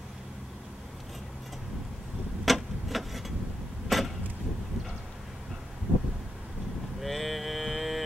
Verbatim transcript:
(no speech)